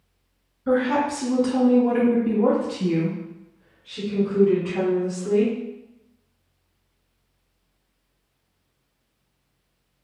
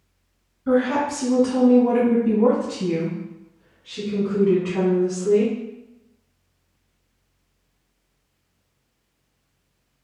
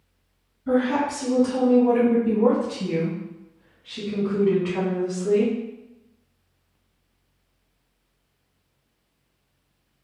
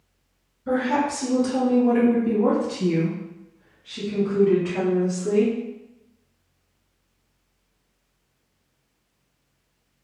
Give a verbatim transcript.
Perhaps you will tell me what it would be worth to you," she concluded tremulously.